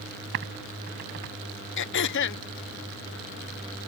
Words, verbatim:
(no speech)